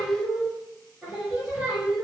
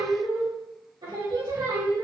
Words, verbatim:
(no speech)